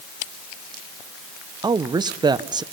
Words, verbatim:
I'll risk that.